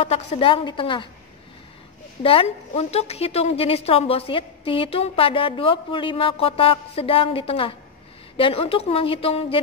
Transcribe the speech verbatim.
kotak sedang di tengah. Dan untuk hitung jenis trombosit dihitung pada dua puluh lima kotak sedang di tengah. Dan untuk menghitung jenis